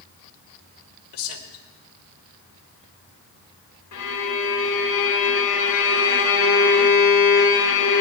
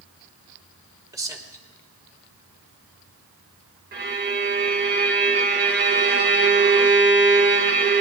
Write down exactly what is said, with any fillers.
Ascent.